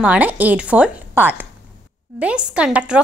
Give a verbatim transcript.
ആണ് eightfold path. Base conductor of